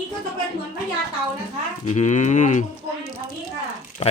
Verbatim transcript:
นี่ก็จะเป็นเหมือนพญาเต่านะคะอืมกลมๆอยู่ทางนี้ค่ะไป